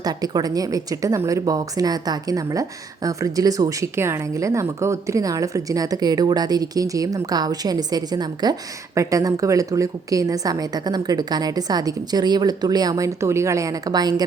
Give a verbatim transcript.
തട്ടിക്കുടഞ്ഞ് വെച്ചിട്ട് നമ്മളൊരു ബോക്സിനകത്താക്കി നമ്മൾ ഫ്രിഡ്ജിൽ സൂക്ഷിക്കുകയാണെങ്കിൽ നമുക്ക് ഒത്തിരി നാൾ ഫ്രിഡ്ജിനകത്ത് കേടുകൂടാതെ ഇരിക്കുകയും ചെയ്യും. നമുക്ക് ആവശ്യം അനുസരിച്ച് നമുക്ക് പെട്ടെന്ന് നമുക്ക് വെളുത്തുള്ളി കുക്ക് ചെയ്യുന്ന സമയത്തൊക്കെ നമുക്ക് എടുക്കാനായിട്ട് സാധിക്കും. ചെറിയ വെളുത്തുള്ളി ആകുമ്പോൾ അതിൻ്റെ തൊലി കളയാനൊക്കെ ഭയങ്കര